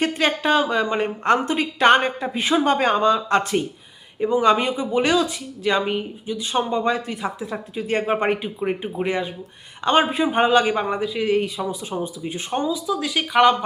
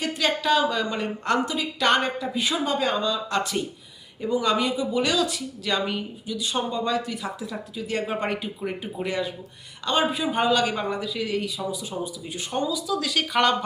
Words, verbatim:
ক্ষেত্রে একটা মানে আন্তরিক টান একটা ভীষণভাবে আমার আছেই, এবং আমি ওকে বলেওছি যে আমি যদি সম্ভব হয় তুই থাকতে থাকতে যদি একবার পারি টুক করে একটু ঘুরে আসবো। আমার ভীষণ ভালো লাগে বাংলাদেশের এই সমস্ত সমস্ত কিছু, সমস্ত দেশে খারাপ